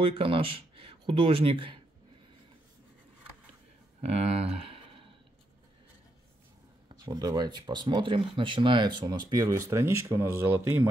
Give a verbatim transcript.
Бойко наш художник. Вот давайте посмотрим. Начинается у нас первые странички, у нас золотые